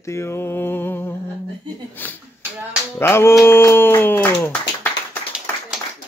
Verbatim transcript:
Bravo!